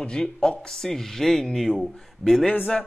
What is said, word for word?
de oxigênio, beleza?